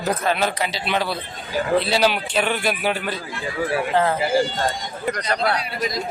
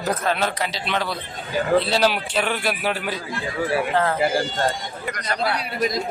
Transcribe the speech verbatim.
ಬೇಕಾದ್ರೆ ಅನ್ನೋರು ಕಾಂಟ್ಯಾಕ್ಟ್ ಮಾಡ್ಬೋದು. ಇಲ್ಲೇ ನಮ್ಮ ಕೆರೂರ್ಗೆ ಅಂತ ನೋಡ್ರಿ ಮರಿ. ಹಾಂ